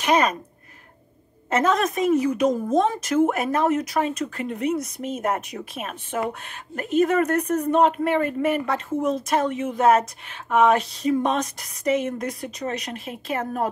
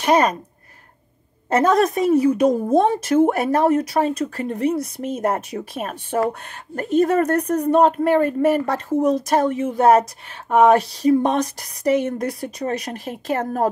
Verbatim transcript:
can. Another thing, you don't want to, and now you're trying to convince me that you can. So either this is not married man, but who will tell you that uh, he must stay in this situation, he cannot